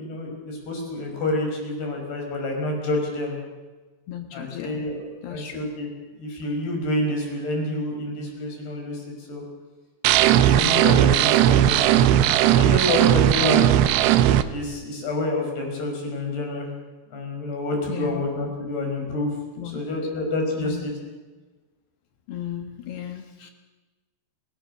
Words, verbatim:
You know, you're supposed to encourage, give them advice, but like not judge them Not and judge. Yeah, say, I that's say, true. okay, if you you doing this will end you in this place, you don't lose it. So making sure everyone is is aware of themselves, you know, in general, and you know what to do Yeah, and what not to do and improve. what So not that, to that do. that's just Yeah. it. Mm, yeah.